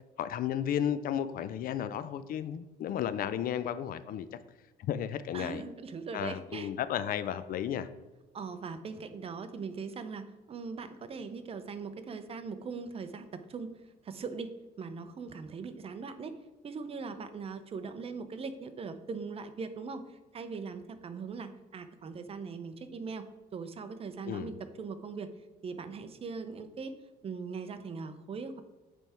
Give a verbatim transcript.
hỏi thăm nhân viên trong một khoảng thời gian nào đó thôi, chứ nếu mà lần nào đi ngang qua cũng hỏi thăm thì chắc hết cả ngày. Đúng rồi đấy. À, ừm, rất là hay và hợp lý nha. Ờ, và bên cạnh đó thì mình thấy rằng là, ừm, bạn có thể, như kiểu, dành một cái thời gian, một khung thời gian tập trung thật sự đi, mà nó không cảm thấy bị gián đoạn ấy. Ví dụ như là bạn, ờ, chủ động lên một cái lịch như kiểu từng loại việc, đúng không? Thay vì làm theo cảm hứng là, à, cái khoảng thời gian này mình check email, rồi sau cái thời gian đó mình Ừm. tập trung vào công việc, thì bạn hãy chia những cái, ừm, ngày ra thành, ờ, khối